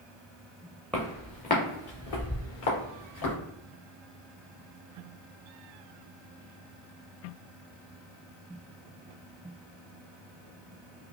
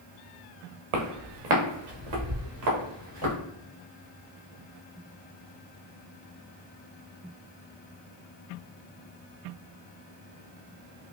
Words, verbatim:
(no speech)